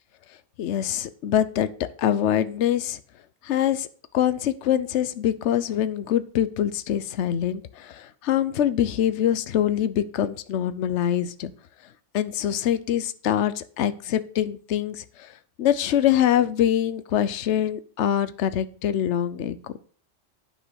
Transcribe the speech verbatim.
Yes, but that avoidance has consequences because when good people stay silent, harmful behavior slowly becomes normalized and society starts accepting things that should have been questioned or corrected long ago.